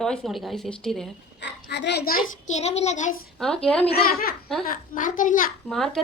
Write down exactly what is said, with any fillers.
Toys ನೋಡಿ guys ಎಷ್ಟಿದೆ. ಆದ್ರೆ ಗಾಯ್ಸ್ ಕೇರಮ್ ಇಲ್ಲ ಗಾಯ್ಸ್. ಹಾ ಕೇರಮ್ ಇದೆ. ಮಾರ್ಕರ್ ಇಲ್ಲ. ಮಾರ್ಕರ್